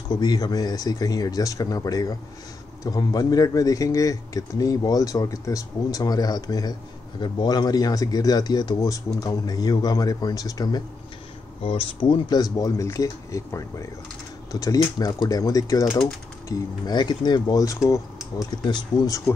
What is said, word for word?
को भी हमें ऐसे ही कहीं एडजस्ट करना पड़ेगा। तो हम वन मिनट में देखेंगे कितनी बॉल्स और कितने स्पून्स हमारे हाथ में है। अगर बॉल हमारी यहाँ से गिर जाती है तो वो स्पून काउंट नहीं होगा हमारे पॉइंट सिस्टम में, और स्पून प्लस बॉल मिलके एक पॉइंट बनेगा। तो चलिए मैं आपको डेमो देख के बताता हूँ कि मैं कितने बॉल्स को और कितने स्पून्स को